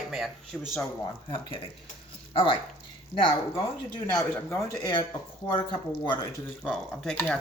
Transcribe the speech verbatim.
Man, she was so long. I'm kidding. All right. Now, what we're going to do now is I'm going to add a quarter cup of water into this bowl. I'm taking out